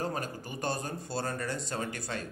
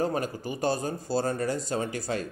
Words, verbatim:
మనకు two thousand four hundred and seventy five